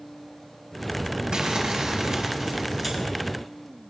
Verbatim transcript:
(no speech)